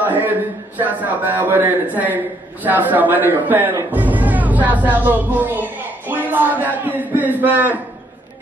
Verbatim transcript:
Shouts out Bad Weather Entertainment. Shouts out my nigga Phantom. Shouts out Lil Boo. We live at this bitch, man.